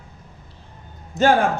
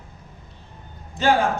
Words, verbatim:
ધ્યાન આપજો.